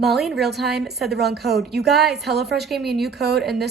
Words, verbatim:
Molly in real time said the wrong code. You guys, HelloFresh gave me a new code and this